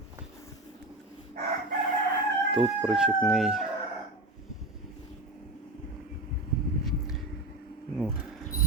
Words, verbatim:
Тут причіпний. Ну,